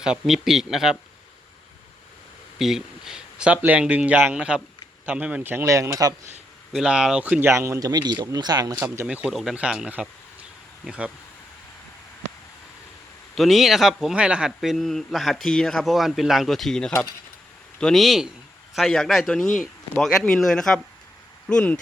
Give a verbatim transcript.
ครับมีปีกนะครับปีกซับแรงดึงยางนะครับทำให้มันแข็งแรงนะครับเวลาเราขึ้นยางมันจะไม่ดีดออกด้านข้างนะครับมันจะไม่โคดออกด้านข้างนะครับนี่ครับตัวนี้นะครับผมให้รหัสเป็นรหัสทีนะครับเพราะว่ามันเป็นรางตัวทีนะครับตัวนี้ใครอยากได้ตัวนี้บอกแอดมินเลยนะครับรุ่น